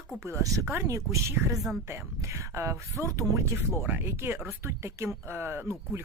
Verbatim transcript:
купила шикарні кущі хризантем сорту мультифлора, які ростуть таким, ну, кулькою.